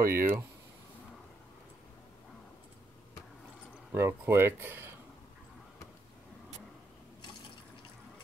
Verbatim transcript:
you real quick.